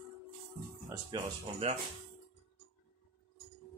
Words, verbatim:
Aspiration d'air.